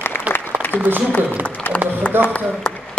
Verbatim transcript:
te bezoeken om de gedachten